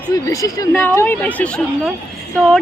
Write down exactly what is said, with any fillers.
তুই বেশি সুন্দর না, ওই বেশি সুন্দর। তো